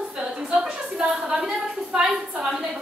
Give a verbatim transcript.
חופרת, אם זאת פשוט סיבה רחבה מדי בכתפיים וצרה מדי